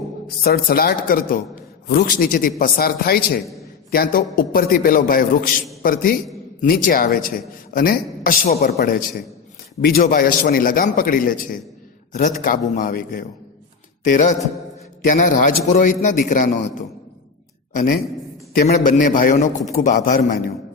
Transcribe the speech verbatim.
સડસડાટ કરતો વૃક્ષ નીચેથી પસાર થાય છે ત્યાં તો ઉપરથી પેલો ભાઈ વૃક્ષ પરથી નીચે આવે છે અને અશ્વ પર પડે છે. બીજો ભાઈ અશ્વની લગામ પકડી લે છે. રથ કાબુમાં આવી ગયો. તે રથ ત્યાંના રાજપુરોહિતના દીકરાનો હતો અને તેમણે બંને ભાઈઓનો ખૂબ ખૂબ આભાર માન્યો.